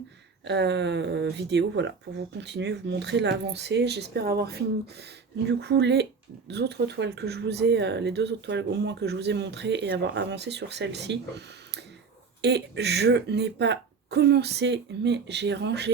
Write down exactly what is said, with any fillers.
euh, vidéo, voilà, pour vous continuer, vous montrer l'avancée. J'espère avoir fini du coup les autres toiles que je vous ai, euh, les deux autres toiles au moins que je vous ai montrées et avoir avancé sur celle-ci. Et je n'ai pas commencé, mais j'ai rangé